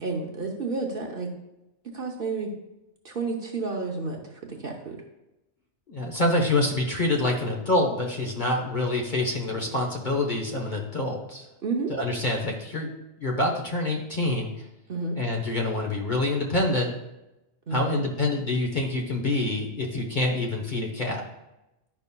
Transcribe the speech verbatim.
And let's be real, that like it costs maybe twenty-two dollars a month for the cat food. Yeah, it sounds like she wants to be treated like an adult, but she's not really facing the responsibilities of an adult to Mhm. understand that you're you're about to turn eighteen Mhm. and you're gonna wanna be really independent. How Mhm. independent do you think you can be if you can't even feed a cat?